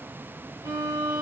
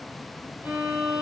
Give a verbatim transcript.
(no speech)